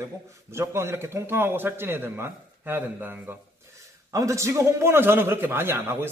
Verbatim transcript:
되고 무조건 이렇게 통통하고 살찐 애들만 해야 된다는 거. 아무튼 지금 홍보는 저는 그렇게 많이 안 하고 있어요.